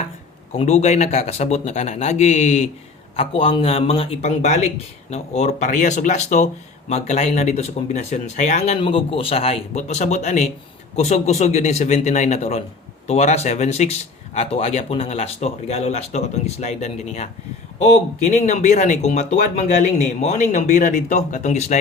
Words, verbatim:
kung dugay nakakasabot na kana nagi ako ang uh, mga ipangbalik no or parehas og lasto magkalain na dito sa kombinasyon sayangan magug ko usahay but pasabot ani kusog-kusog yun yung seventy-nine na toron tuwara seven six ato agya po nga lasto regalo lasto katong gislaidan ganiha og kining nambira ni kung matuwad manggaling ni morning nambira dito katong gislide